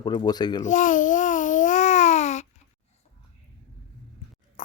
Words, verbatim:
করে বসে গেল।